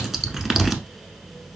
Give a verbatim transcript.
(no speech)